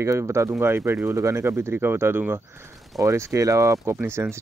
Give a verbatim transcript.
का भी बता दूंगा, आई पैड व्यू लगाने का भी तरीका बता दूंगा। और इसके अलावा आपको अपनी सेंसिटिव